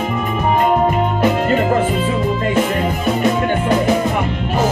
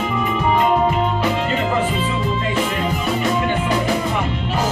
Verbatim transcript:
Universal Zulu Nation, Minnesota hip hop.